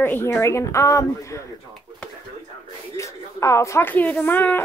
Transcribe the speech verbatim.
here again. Um, I'll talk to you tomorrow.